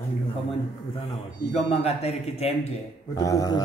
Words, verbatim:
이것만 갖다 이렇게 대면 돼. 아.